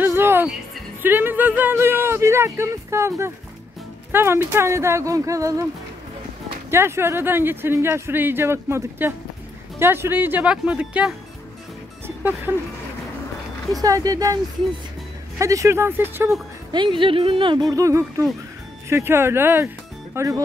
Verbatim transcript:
Zor. Süremiz azalıyor. Bir dakikamız kaldı. Tamam, bir tane daha gong alalım. Gel şu aradan geçelim. Gel şuraya iyice bakmadık. Gel. Gel şuraya iyice bakmadık. Gel. Çık bakalım. Müsaade eder misiniz? Hadi şuradan seç çabuk. En güzel ürünler burada, Göktuğ. Şekerler. Hadi